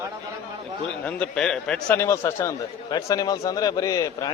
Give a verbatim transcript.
ನಂದು pets animals ಅಷ್ಟೇ. ನಂದು ಪೆಟ್ಸ್ ಅನಿಮಲ್ಸ್ ಅಂದ್ರೆ ಬರೀ ಪ್ರಾಣಿ